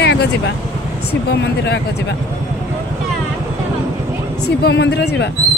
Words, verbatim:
आग जा शिव मंदिर आग जा शिव मंदिर जा